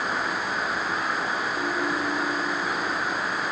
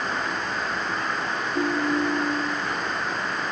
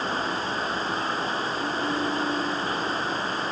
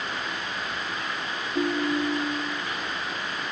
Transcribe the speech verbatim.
(no speech)